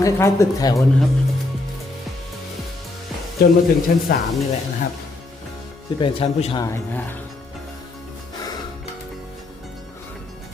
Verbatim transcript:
คล้ายๆตึกแถวนะครับจนมาถึงชั้นสามนี่แหละนะครับที่เป็นชั้นผู้ชายนะฮะ